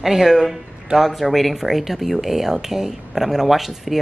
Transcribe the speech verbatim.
Anywho, dogs are waiting for a W A L K, but I'm gonna watch this video.